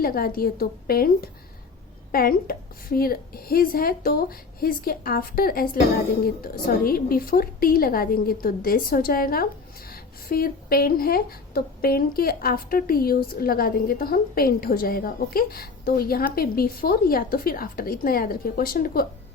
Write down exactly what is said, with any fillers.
लगा दिए तो पेंट पेंट, फिर हिज है तो हिज के आफ्टर एस लगा देंगे तो सॉरी बिफोर टी लगा देंगे तो दिस हो जाएगा। फिर पेन है तो पेन के आफ्टर टी यूज लगा देंगे तो हम पेंट हो जाएगा। ओके, तो यहाँ पे बिफोर या तो फिर आफ्टर, इतना याद रखिए। क्वेश्चन को